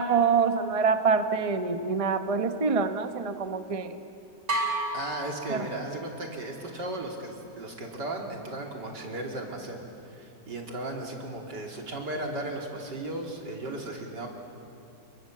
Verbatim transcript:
o sea, no era parte ni, ni nada por el estilo, ¿no? Sino como que... Ah, es que, mira, haz de cuenta que estos chavos, los que, los que entraban, entraban como auxiliares de almacén. Y entraban así como que su chamba era andar en los pasillos, eh, yo les asignaba